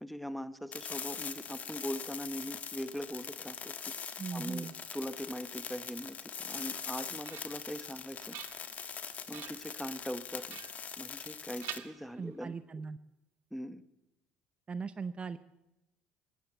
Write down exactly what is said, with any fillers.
म्हणजे ह्या माणसाचा स्वभाव म्हणजे आपण बोलताना नेहमी वेगळं बोलत राहतो, की आम्ही हं. तुला ते माहिती आहे का? हे माहिती आहे का? आणि आज मला तुला काही सांगायचं मग तिचे कान टवकारले. म्हणजे काहीतरी शंका झालेलं आहे. आली त्यांना. हं. त्यांना शंका आली.